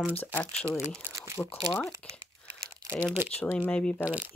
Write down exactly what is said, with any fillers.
actually look like. They are literally maybe about an